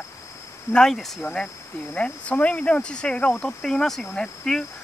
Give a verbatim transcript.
ないですよねっていうね、その意味での知性が劣っていますよねっていう